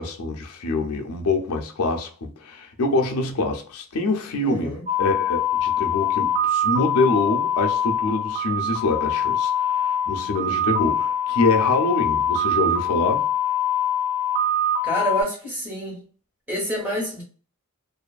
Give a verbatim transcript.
gosto de filme um pouco mais clássico, eu gosto dos clássicos. Tem um filme Uhum. é, é, de terror que modelou a estrutura dos filmes slashers no cinema de terror, que é Halloween. Você já ouviu falar? Cara, eu acho que sim. Esse é mais.